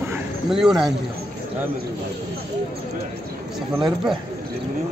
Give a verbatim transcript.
مليون عندي. مليون. صافي الله يربح.